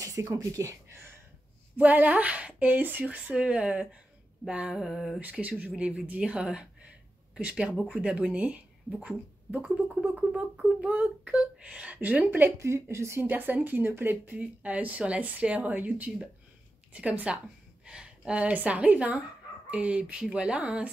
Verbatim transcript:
c'est compliqué. Voilà, et sur ce, euh, ben, euh, ce que je voulais vous dire, euh, que je perds beaucoup d'abonnés, beaucoup, beaucoup, beaucoup, beaucoup, beaucoup, beaucoup. Je ne plais plus, je suis une personne qui ne plaît plus euh, sur la sphère euh, YouTube. C'est comme ça. Euh, ça arrive, hein. Et puis voilà, hein,